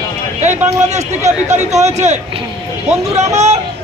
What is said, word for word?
এই বাংলাদেশ থেকে বিতাড়িত হয়েছে। বন্ধুরা আমার,